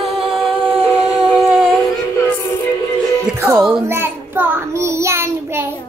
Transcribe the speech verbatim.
The cold let bomb me anyway.